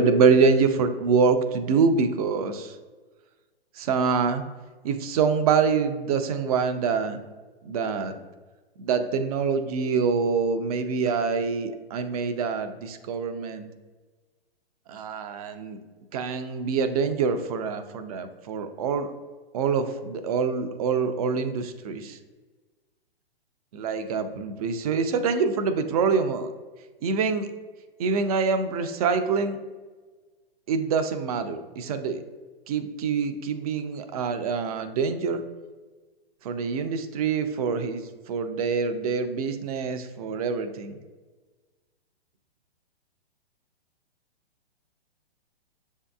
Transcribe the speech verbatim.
a very dangerous for work to do because so if somebody doesn't want that that that technology, or maybe I I made a discoverement and can be a danger for uh, for the for all all of the, all all all industries. Like uh, it's, a- it's a danger for the petroleum. Even even I am recycling, it doesn't matter. It's a da- keep keep keep being a, a danger for the industry, for his for their their business, for everything.